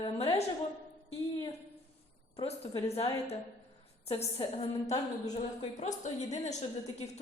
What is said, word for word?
мережево і просто вирізаєте. Це все елементарно, дуже легко і просто. Єдине, що для таких